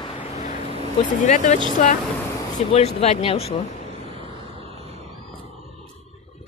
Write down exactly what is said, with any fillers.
После девятого числа всего лишь два дня ушло.